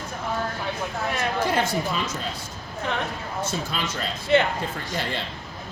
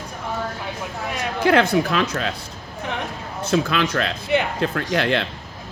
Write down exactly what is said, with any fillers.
Could have some contrast. Huh? Some contrast. Yeah. Different. Yeah, yeah.